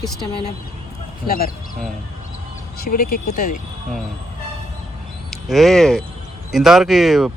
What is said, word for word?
ఇష్టమైన ఫ్లవర్ శివుడికి ఎక్కుతుంది. ఏ ఇంతవరకు